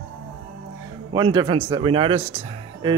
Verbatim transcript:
One difference that we noticed